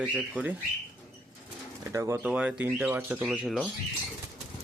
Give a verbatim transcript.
Check করি। এটা গতবারে তিনটে বাচ্চা তুলেছিল,